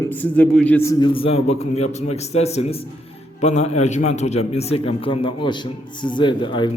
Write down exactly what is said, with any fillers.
Siz de bu ücretsiz yıldızlama bakımını yaptırmak isterseniz bana Ercüment Hocam Instagram kanalından ulaşın. Sizlere de ayrı